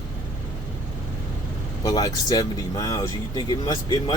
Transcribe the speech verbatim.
for like seventy miles. You think it must it must